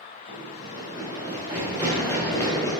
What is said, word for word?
(no speech)